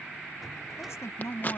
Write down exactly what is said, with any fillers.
Let's think no more